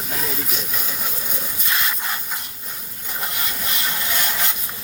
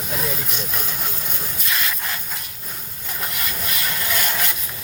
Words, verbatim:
தண்ணி அடிக்கிறது.